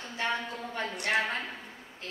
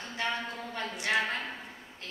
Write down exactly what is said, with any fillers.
contaban cómo valoraban